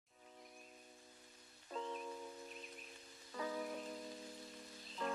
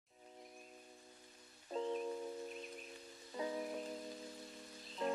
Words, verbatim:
(no speech)